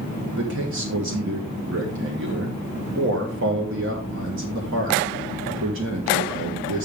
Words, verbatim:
The case was either rectangular or follow the outlines of the heart presented by this